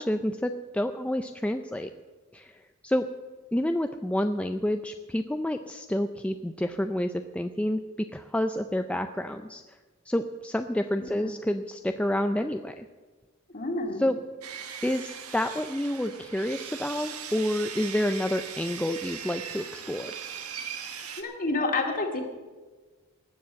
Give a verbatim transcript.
questions that don't always translate. So, even with one language, people might still keep different ways of thinking because of their backgrounds. So, some differences could stick around anyway. Mm. So, is that what you were curious about, or is there another angle you'd like to explore? No, you know, I would like to